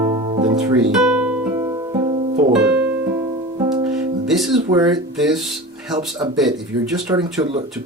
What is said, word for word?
then three, four. This is where this helps a bit. If you're just starting to look, to